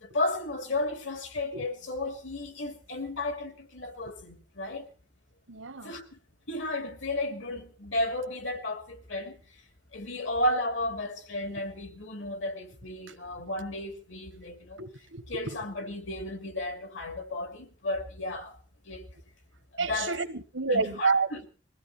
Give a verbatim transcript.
The person was really frustrated, so he is entitled to kill a person, right? So Yeah. yeah, I would say like don't never be the toxic friend. We all love our best friend, and we do know that if we uh, one day if we like you know kill somebody, they will be there to hide the body. But yeah, like It that's shouldn't be like that. not.